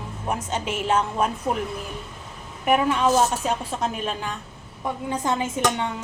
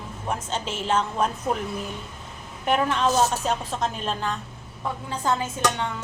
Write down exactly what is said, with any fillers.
once a day lang, one full meal. Pero naawa kasi ako sa kanila na pag nasanay sila ng